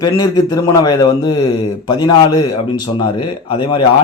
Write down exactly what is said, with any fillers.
பெண்ணிற்கு திருமண வயதை வந்து பதினாலு அப்படின்னு சொன்னார். அதே மாதிரி